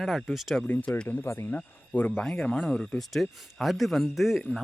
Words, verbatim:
என்னடா ட்விஸ்ட் அப்படின்னு சொல்லிட்டு வந்து பார்த்திங்கன்னா ஒரு பயங்கரமான ஒரு ட்விஸ்ட்டு. அது வந்து